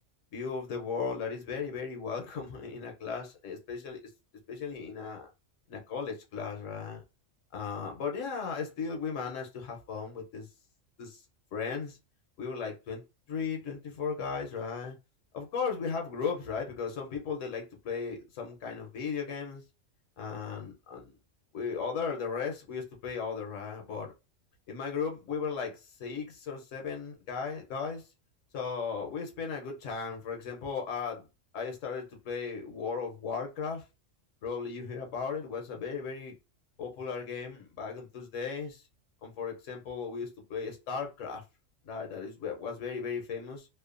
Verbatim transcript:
view of the world that is very very welcome in a class, especially especially in a in a college class, right? Uh, but yeah, still we managed to have fun with this this friends. We were like twenty-three, twenty-four guys, right? Of course we have groups, right? Because some people they like to play some kind of video games, and, and we other the rest we used to play other, right? But in my group we were like six or seven guy guys, so we spent a good time. For example, uh, I started to play World of Warcraft. Probably you hear about it. It was a very very popular game back in those days. And for example, we used to play StarCraft. That that is was very very famous.